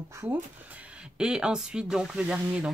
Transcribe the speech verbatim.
beaucoup. Et ensuite, donc le dernier, donc